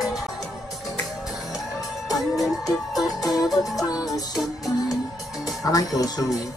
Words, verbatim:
他在读书。